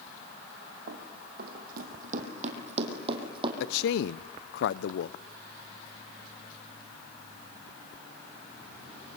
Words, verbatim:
"A chain!" cried the wolf.